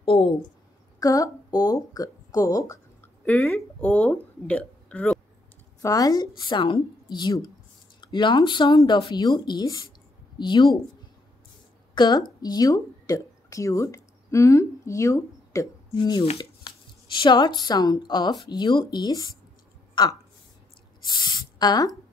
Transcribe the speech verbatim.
O, K, oak, coke, R, O, D, ro. Vowel sound U. Long sound of U is U. K, U, T, cute, M, U, T, mute. Short sound of U is A. S, A,